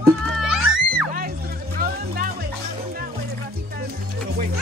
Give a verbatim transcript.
Guys, throw them that way. Throw them that way.